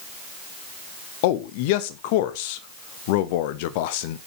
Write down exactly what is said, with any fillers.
Oh, yes, of course, Rovard Javasin